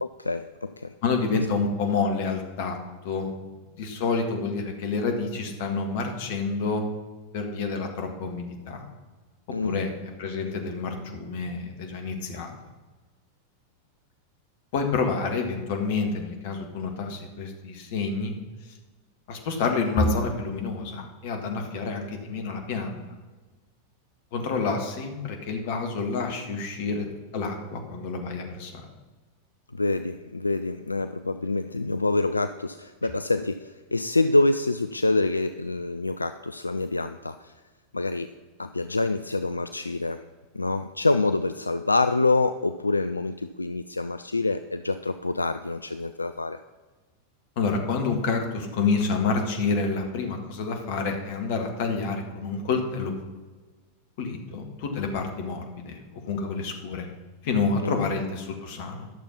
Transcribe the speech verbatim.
Okay, okay. Quando diventa un po' molle al tatto, di solito vuol dire che le radici stanno marcendo per via della troppa umidità, oppure Mh. è presente del marciume ed è già iniziato. Puoi provare eventualmente, nel caso tu notassi questi segni, a spostarlo in una zona più luminosa e ad annaffiare anche di meno la pianta. Controlla sempre che il vaso lasci uscire tutta l'acqua quando la vai a versare. Vedi, vedi, eh, probabilmente il mio povero cactus. Aspetta, senti, e se dovesse succedere che il mio cactus, la mia pianta, magari abbia già iniziato a marcire, no, c'è un modo per salvarlo, oppure nel momento in cui inizia a marcire è già troppo tardi, non c'è niente da fare? Allora, quando un cactus comincia a marcire, la prima cosa da fare è andare a tagliare con un coltello pulito tutte le parti morbide o comunque quelle scure, fino a trovare il tessuto sano.